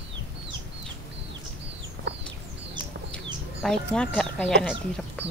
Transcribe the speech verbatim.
Pahitnya agak kayak nek direbus.